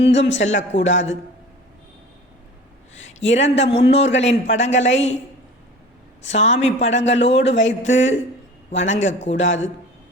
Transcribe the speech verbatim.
எங்கும் செல்லக்கூடாது. இறந்த முன்னோர்களின் படங்களை சாமி படங்களோடு வைத்து வணங்கக்கூடாது.